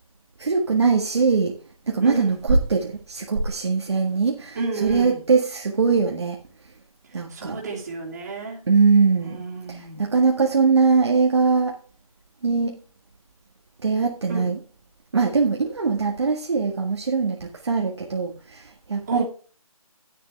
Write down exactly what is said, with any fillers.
古くないし、なんかまだ残ってる、うん、すごく新鮮に、うんうん、それってすごいよね。なんかそうですよね、うん、うん、なかなかそんな映画に出会ってない、うん、まあでも今もね新しい映画面白いのたくさんあるけど、やっぱり